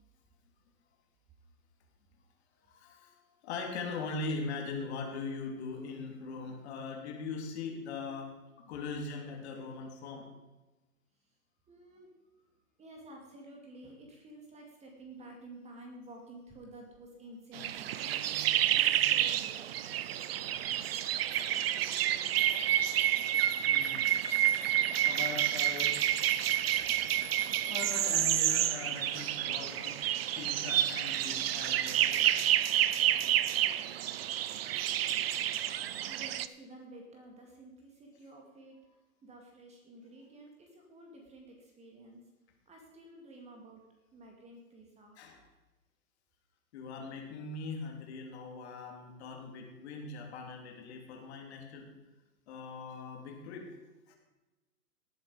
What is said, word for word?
I can only imagine. What do you do in Rome? Uh, did you see the Colosseum at the Roman Forum? Hmm, yes, absolutely. It feels like stepping back in time, walking through the, those ancient structures. It was so vivid. Mm, but I, uh, but I'm here uh, thinking about pizza and this and That's even better. The simplicity of it, the fresh ingredients, it's a whole different experience. I still dream about migrant pizza. you are making me hungry now. I'm torn between Japan and Italy for my next uh, big trip.